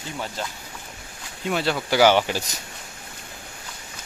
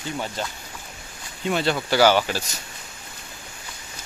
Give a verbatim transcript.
ही मजा ही मजा फक्त गावाकडेच.